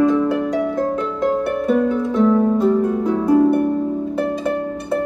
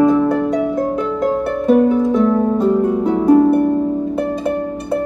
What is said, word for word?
(no speech)